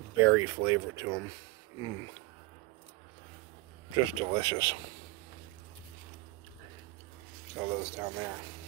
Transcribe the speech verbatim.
berry flavor to them. Mm. Just delicious. Throw those down there.